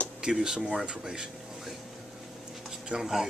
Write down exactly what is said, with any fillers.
give you some more information. Okay, tell them how you